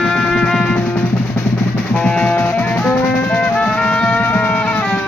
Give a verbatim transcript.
(no speech)